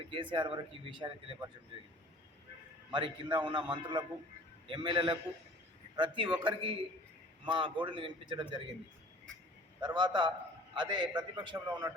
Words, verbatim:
కేసీఆర్ వరకు ఈ విషయాన్ని తెలియపరచడం జరిగింది. మరి కింద ఉన్న మంత్రులకు, ఎమ్మెల్యేలకు, ప్రతి ఒక్కరికి మా గోడుని వినిపించడం జరిగింది. తర్వాత అదే ప్రతిపక్షంలో ఉన్న